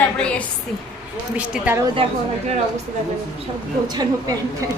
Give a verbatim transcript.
তারপরে এসছি বৃষ্টি, তারও দেখো অবস্থা, দেখো সব গোছানো প্যান্ট ট্যান্ট।